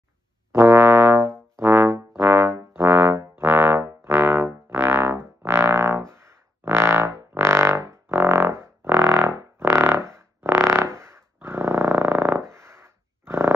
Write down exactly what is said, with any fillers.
(no speech)